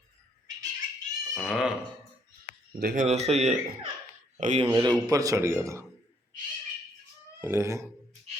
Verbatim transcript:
हाँ देखें दोस्तों, ये अब ये मेरे ऊपर चढ़ गया था, देखें।